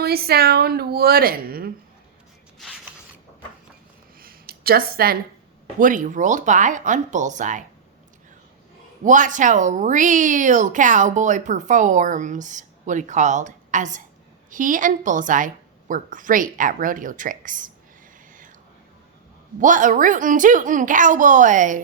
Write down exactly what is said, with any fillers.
We sound wooden. Just then, Woody rolled by on Bullseye. Watch how a real cowboy performs, Woody called, as he and Bullseye were great at rodeo tricks. What a rootin' tootin' cowboy!